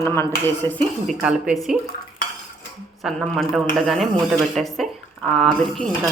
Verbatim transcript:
సన్న మంట చేసేసి ఇది కలిపేసి సన్న మంట ఉండగానే మూత పెట్టేస్తే ఆ ఆవిరికి ఇంకా